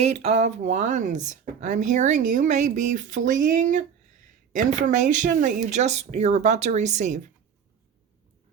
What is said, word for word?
Eight of Wands. I'm hearing you may be fleeing information that you just, you're about to receive.